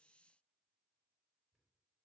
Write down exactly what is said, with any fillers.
(no speech)